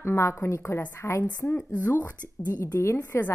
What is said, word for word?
Marco Nicolas Heinzen sucht die Ideen für